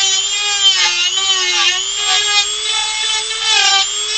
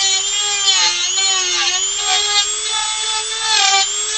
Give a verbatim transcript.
(no speech)